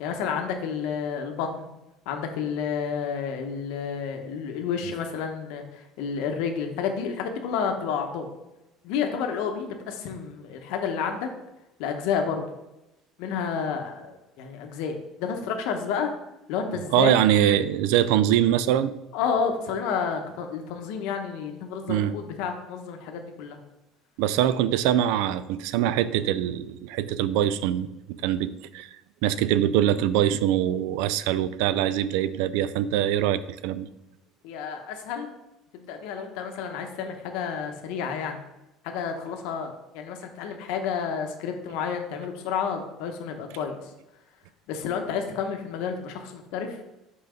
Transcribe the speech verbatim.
يعني مثلا عندك ال- البطن، عندك ال ال ال- الوش مثلا، ال- الرجل، الحاجات دي الحاجات دي كلها بتبقى اعضاء. دي يعتبر الاو بي، انت بتقسم الحاجه اللي عندك لاجزاء برضه، منها يعني اجزاء داتا ستراكشرز بقى. لو انت اه ازاي يعني زي تنظيم مثلا. اه اه بتستخدمها كت- للتنظيم، يعني إن انت تنظم الكود مم. بتاعك وتنظم الحاجات دي كلها. بس انا كنت سامع كنت سامع حته ال... حته البايثون كان بك... ناس كتير بتقول لك البايثون واسهل وبتاع، اللي عايز يبدا يبدا بيها. فانت ايه رايك في الكلام ده؟ هي اسهل تبدا بيها لو انت مثلا عايز تعمل حاجه سريعه، يعني حاجه تخلصها، يعني مثلا تتعلم حاجه سكريبت معين تعمله بسرعه، بايثون يبقى كويس. بس لو انت عايز تكمل في المجال تبقى شخص محترف،